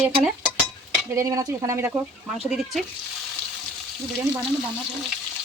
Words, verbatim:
এখানে বিরিয়ানি বানাচ্ছি। এখানে আমি দেখো মাংস দিয়ে দিচ্ছি। বিরিয়ানি বানানো বানাবো